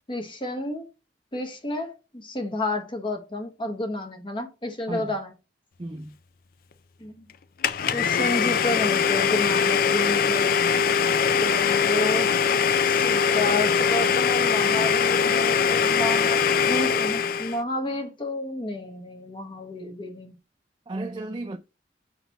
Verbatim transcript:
कृष्ण कृष्ण, सिद्धार्थ गौतम और गुरु नानक, है ना? कृष्ण हाँ देव जी। नानक। हम्म कृष्ण जी को मिलते हैं, गुरु नानक जी महावीर तो नहीं, नहीं महावीर भी नहीं। अरे जल्दी बता।